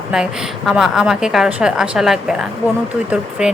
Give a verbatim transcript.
আমাকে কারো আশা লাগবে না। বনু তুই তোর ফ্রেন্ড